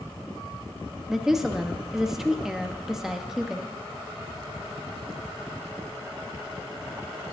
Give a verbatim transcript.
Methuselah is a street Arab beside Cupid.